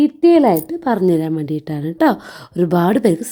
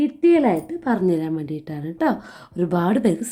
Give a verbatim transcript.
Detail ആയിട്ട് പറഞ്ഞു തരാൻ വേണ്ടിയിട്ടാണ് കേട്ടോ. ഒരുപാട് പേർക്ക്